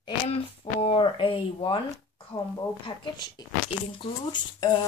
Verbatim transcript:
M for a one combo package. It, it includes uh,